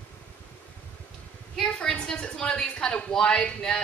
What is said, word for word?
Here, for instance, it's one of these kind of wide net